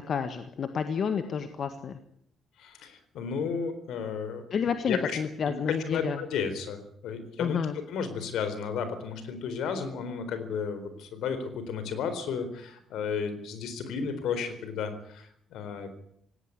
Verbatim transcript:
такая же? На подъеме тоже классная? Ну, э, Или вообще я никак хочу не связана хочу на это неделя? надеяться. Э, я думаю, что Ага. это может быть связано, да, потому что энтузиазм, он как бы вот даёт какую-то мотивацию, э, с дисциплиной проще тогда. Э